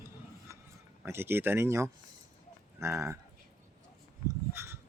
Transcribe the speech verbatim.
makikita ninyo na